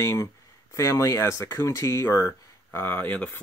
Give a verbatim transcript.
same family as the coontie or uh, you know the